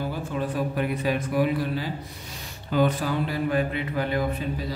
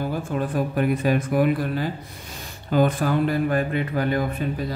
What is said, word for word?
होगा, थोड़ा सा ऊपर की साइड स्क्रॉल करना है और साउंड एंड वाइब्रेट वाले ऑप्शन पे